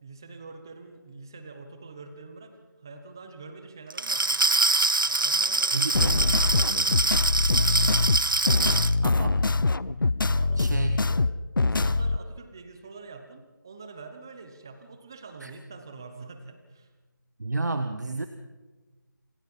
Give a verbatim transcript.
Lisede gördüklerim, lisede, ortaokulda gördüklerimi bırak, hayatımda daha önce görmediğim şeylerden bahsediyorum. Yani şey... Sonra Atatürk'le ilgili soruları yaptım, onları verdim, öyle iş yaptım. otuz beş aldım, yediden sonra vardı zaten. Ya bizde